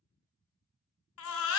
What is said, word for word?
(no speech)